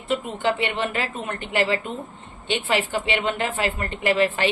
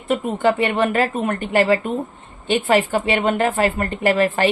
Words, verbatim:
तो टू का पेयर बन रहा है, टू मल्टीप्लाई बाय टू, एक फाइव का पेयर बन रहा है, फाइव मल्टीप्लाई बाय फाइव,